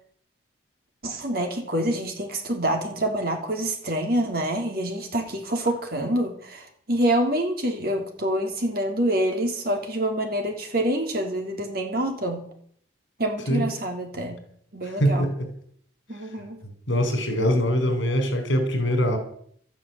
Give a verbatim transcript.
Nossa, né? Que coisa, a gente tem que estudar, tem que trabalhar coisa estranha, né? E a gente tá aqui fofocando. E realmente, eu tô ensinando eles, só que de uma maneira diferente, às vezes eles nem notam. É muito Sim. engraçado até. Bem legal. Uhum. Nossa, chegar às nove da manhã e achar que é a primeira aula.